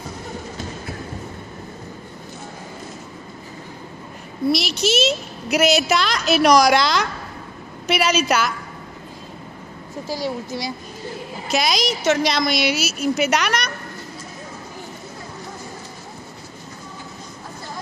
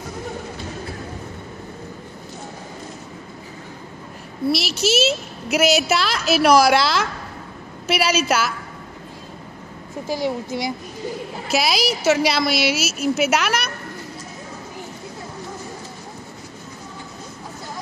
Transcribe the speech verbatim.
Miki, Greta e Nora, penalità. Siete le ultime. Ok, torniamo in, in pedana.